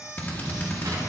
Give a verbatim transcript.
(no speech)